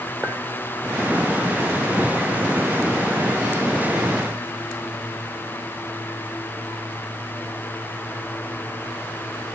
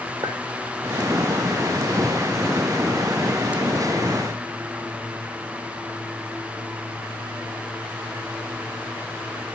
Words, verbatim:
(no speech)